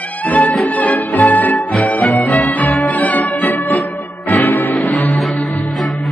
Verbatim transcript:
(no speech)